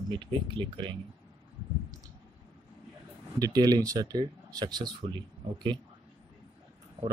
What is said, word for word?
Submit पे click करेंगे। Detail inserted successfully, okay.